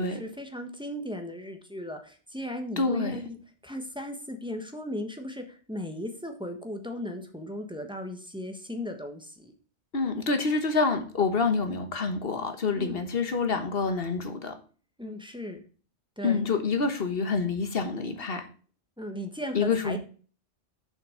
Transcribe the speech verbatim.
是非常经典的日剧了。既然你会看三四遍，说明是不是每一次回顾都能从中得到一些新的东西？嗯，对，其实就像我不知道你有没有看过啊，就里面其实是有两个男主的。嗯，是，对，嗯，就一个属于很理想的一派，嗯，李健和一个属